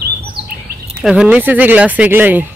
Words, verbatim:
এখন নিচে যেগুলো আছে এগুলাই